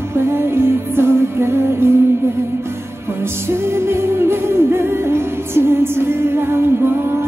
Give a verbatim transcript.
回忆走更远，或许命运的坚持让我。